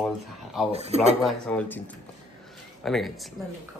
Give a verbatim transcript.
अब ब्लगमा आएसम्म मैले चिन्छु अनि गाइस